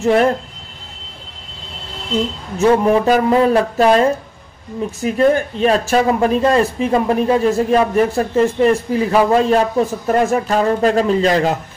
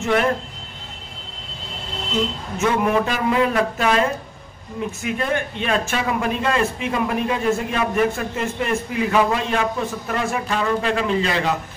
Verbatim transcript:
जो है जो मोटर में लगता है मिक्सी के, ये अच्छा कंपनी का एसपी कंपनी का, जैसे कि आप देख सकते हो इस पे एसपी लिखा हुआ है, ये आपको सत्रह से अठारह रुपए का मिल जाएगा।